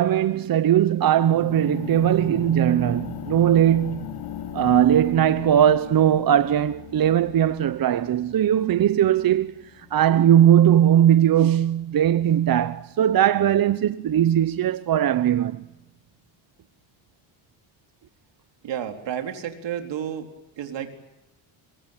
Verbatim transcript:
Employment schedules are more predictable in general. No late uh, late night calls, no urgent eleven p m surprises. So you finish your shift and you go to home with your brain intact. So that balance is precious for everyone. Yeah, private sector though is like